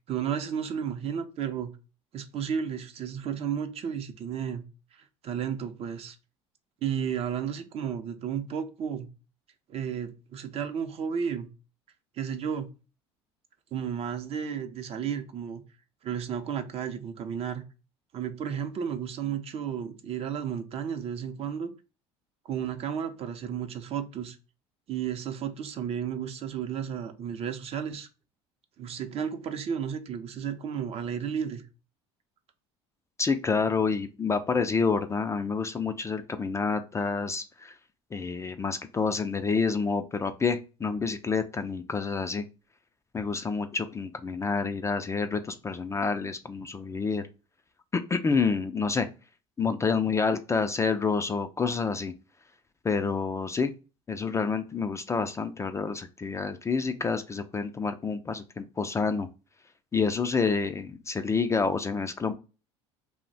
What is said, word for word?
que uno a veces no se lo imagina, pero es posible si usted se esfuerza mucho y si tiene talento, pues. Y hablando así como de todo un poco, eh, ¿usted tiene algún hobby, qué sé yo, como más de, de salir, como relacionado con la calle, con caminar? A mí, por ejemplo, me gusta mucho ir a las montañas de vez en cuando con una cámara para hacer muchas fotos. Y estas fotos también me gusta subirlas a mis redes sociales. ¿Usted tiene algo parecido? No sé, que le gusta hacer como al aire libre. Sí, claro, y va parecido, ¿verdad? A mí me gusta mucho hacer caminatas, eh, más que todo senderismo, pero a pie, no en bicicleta ni cosas así. Me gusta mucho como caminar, ir a hacer retos personales, como subir, no sé, montañas muy altas, cerros o cosas así. Pero sí, eso realmente me gusta bastante, ¿verdad? Las actividades físicas que se pueden tomar como un pasatiempo sano. Y eso se, se liga o se mezcla